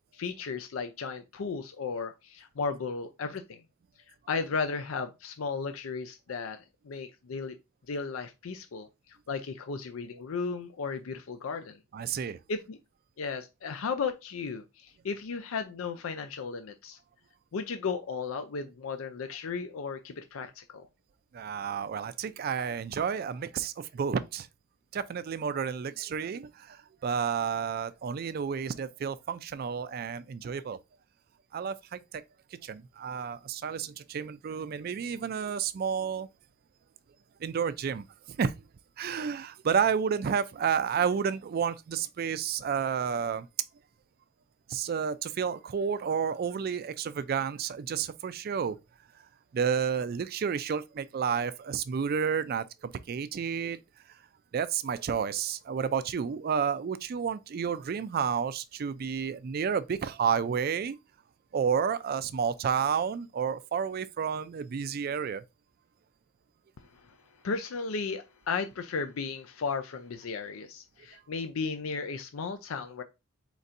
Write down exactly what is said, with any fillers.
features like giant pools or marble everything. I'd rather have small luxuries that make daily daily life peaceful, like a cozy reading room or a beautiful garden. I see. If y- yes, uh, how about you? If you had no financial limits, would you go all out with modern luxury or keep it practical? Uh, well, I think I enjoy a mix of both. Definitely modern luxury, but only in ways that feel functional and enjoyable. I love high-tech kitchen, uh, a stylish entertainment room, and maybe even a small indoor gym. But I wouldn't have. Uh, I wouldn't want the space uh, s- uh, to feel cold or overly extravagant just for show. The luxury should make life smoother, not complicated. That's my choice. Uh, What about you? Uh, would you want your dream house to be near a big highway, or a small town, or far away from a busy area? Personally, I'd prefer being far from busy areas, maybe near a small town